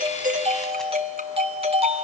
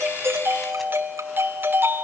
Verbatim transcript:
(no speech)